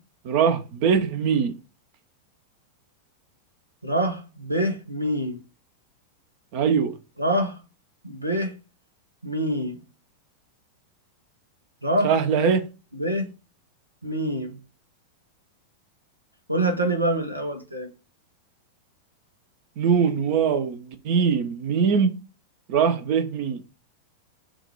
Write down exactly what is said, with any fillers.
ر ب مي ر ب ميم أيوة ر ب ميم ر سهلة اهي ب ميم. قولها تاني بقى من الأول تاني. نون واو جيم ميم ر ب ميم.